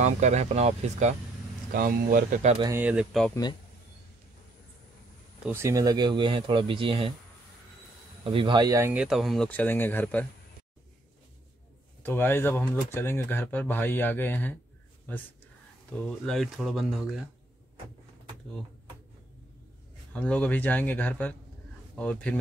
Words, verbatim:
काम कर रहे हैं अपना ऑफिस का काम वर्क कर रहे हैं ये लैपटॉप में, तो उसी में लगे हुए हैं, थोड़ा बिजी हैं। अभी भाई आएंगे तब हम लोग चलेंगे घर पर। तो गाइस अब हम लोग चलेंगे घर पर, भाई आ गए हैं बस। तो लाइट थोड़ा बंद हो गया, तो हम लोग अभी जाएंगे घर पर और फिर